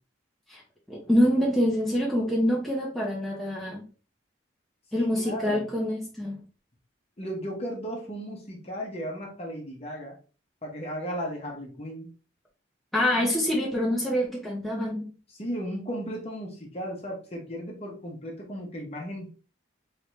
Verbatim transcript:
No inventes, en serio, como que no queda para nada el musical Claro, con esta. los Joker dos fue un musical, llegaron hasta Lady Gaga para que haga la de Harley Quinn. Ah, eso sí vi, pero no sabía que cantaban. Sí, un completo musical, o sea, se pierde por completo como que imagen